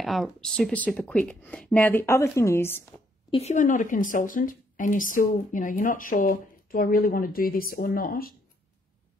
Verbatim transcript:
are super, super quick. Now, the other thing is, if you are not a consultant and you're still, you know, you're not sure, do I really want to do this or not?